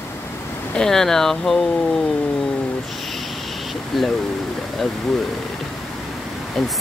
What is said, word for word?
and a whole shitload of wood and